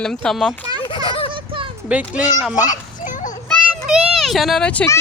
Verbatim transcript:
Tamam. Bekleyin ama. Kenara çekil.